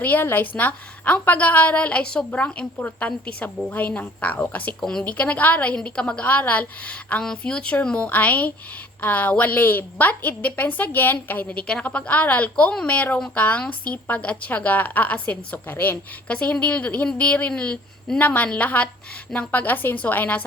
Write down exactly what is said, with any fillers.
realize na ang pag-aaral ay sobrang importante sa buhay ng tao. Kasi kung hindi ka nag-aaral, hindi ka mag-aaral, ang future mo ay uh, wale. But it depends again, kahit hindi ka nakapag-aral, kung meron kang sipag at tiyaga, aasenso ka rin. Kasi hindi, hindi rin naman lahat ng pag-asenso ay nasa